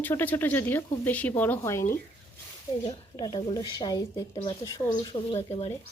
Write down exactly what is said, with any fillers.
ছোট ছোট যদিও খুব বেশি বড় হয়নি। এই যে ডাটাগুলোর সাইজ দেখতে পাচ্ছ, সরু সরু একেবারে।